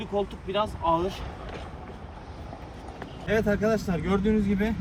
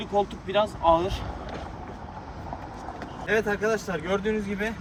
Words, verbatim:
Koltuk biraz ağır. Evet arkadaşlar, gördüğünüz gibi